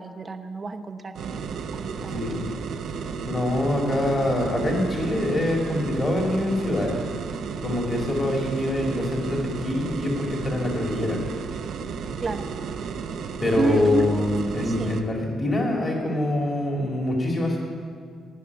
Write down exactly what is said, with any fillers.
verano, no vas a encontrar en No, acá, acá en Chile es complicado venir en ciudades. Como que solo hay nieve en los centros de esquí y es porque están en la cordillera. Claro. Pero Mm, en, sí. en Argentina hay como muchísimas